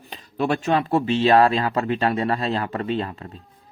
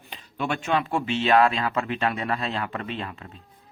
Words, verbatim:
तो बच्चों आपको बी आर यहाँ पर भी टांग देना है, यहाँ पर भी, यहाँ पर भी।